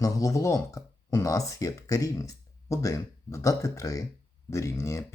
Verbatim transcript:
Наступна головоломка. У нас є така рівність. один додати три дорівнює п'ять.